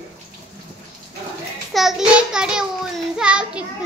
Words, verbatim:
सगळीकडे उंच चिखल